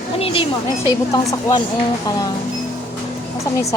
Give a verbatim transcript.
Ano hindi mo? Ay, sa ibutang sakwan. Eh, kanang. Asa may